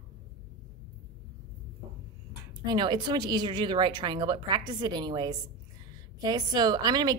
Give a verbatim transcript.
I know, it's so much easier to do the right triangle, but practice it anyways. Okay, so I'm gonna make